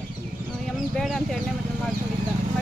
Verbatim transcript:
M ಬೇಡ ಅಂತ ಎಣ್ಣೆ ಮದುವೆ ಮಾಡ್ಕೊಂಡಿದ್ದ.